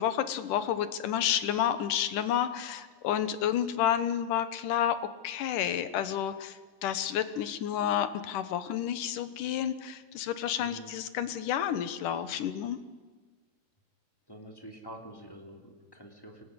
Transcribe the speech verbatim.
Woche zu Woche wurde es immer schlimmer und schlimmer und irgendwann war klar: „Okay, also das wird nicht nur 'n paar Wochen nicht so gehen, das wird wahrscheinlich Mhm. dieses ganze Jahr nicht laufen“, ne? Dann natürlich hart, muss ich also, kann ich dir auf je